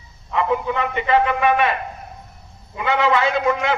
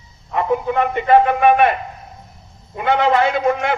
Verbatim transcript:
आपण कुणाला टीका करणार नाही, कुणाला वाईट बोलण्यास